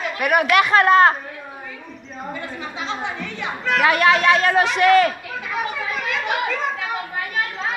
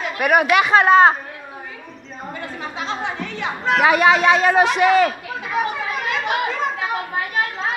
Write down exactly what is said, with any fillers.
Pero déjala. Ya, ya, ya, ya lo sé.